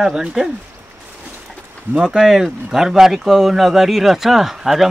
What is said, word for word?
घन्टे मकै घरबारीको नगरी रहेछ आज